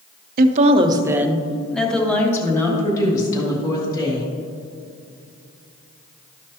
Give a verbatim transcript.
It follows, then, that the lights were not produced on the fourth day.